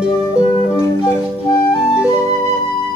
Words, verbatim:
(no speech)